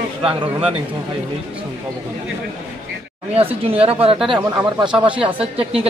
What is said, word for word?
রাং রগনা নিংথং খাইনি সং পাবো আমি আছি জুনিয়র অপারেটর এমন আমার পাশাপাশি আছে টেকনিক্যাল